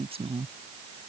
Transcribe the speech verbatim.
So